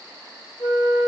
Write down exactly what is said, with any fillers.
(no speech)